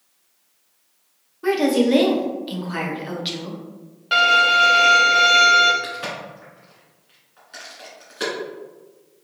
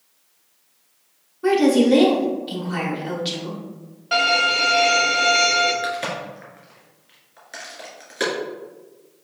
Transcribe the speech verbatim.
"Where does he live?" inquired Ojo.